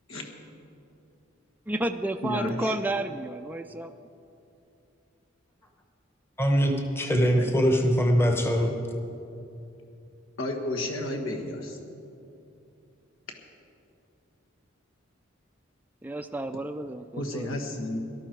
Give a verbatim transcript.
میاد دفاع رو کار در میاد وایسا هم میاد کلیم خورش میکنه بچه ها رو. آی اوشن آی بهیاس بهیاس درباره بده حسین هستی؟